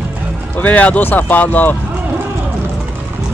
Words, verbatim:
O vereador safado lá, ó.